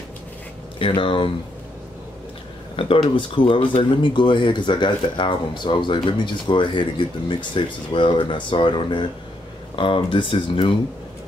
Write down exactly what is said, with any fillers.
And um, I thought it was cool. I was like, let me go ahead, because I got the album. So I was like, let me just go ahead and get the mixtapes as well. And I saw it on there. Um, this is new.